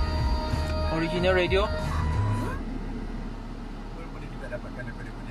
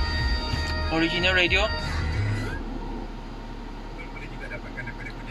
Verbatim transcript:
Original radio.